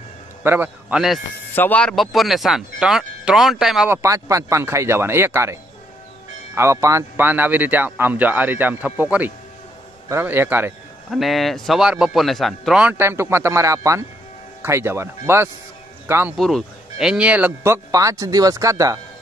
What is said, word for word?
બરાબર, અને સવાર બપોર ને સાંજ ત્રણ ત્રણ ટાઈમ આવા પાંચ પાંચ પાન ખાઈ જવાના એક આરે, આવા પાંચ પાન આવી રીતે આમ જો આ રીતે આમ થપ્પો કરી, બરાબર, એક આરે, અને સવાર બપોર ને સાંજ ત્રણ ટાઈમ ટૂંકમાં તમારે આ પાન ખાઈ જવાના, બસ કામ પૂરું. એને લગભગ પાંચ દિવસ ખાધા